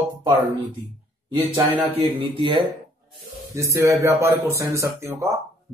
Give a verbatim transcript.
पर नीति, ये चाइना की एक नीति है जिससे वह व्यापारिक और सैन्य शक्तियों का